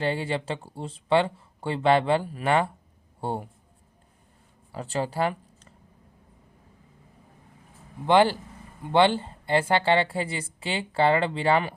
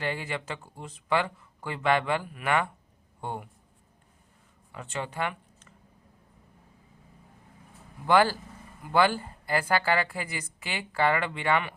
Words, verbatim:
रहेगी जब तक उस पर कोई बाइबल ना हो। और चौथा, बल बल ऐसा कारक है जिसके कारण विराम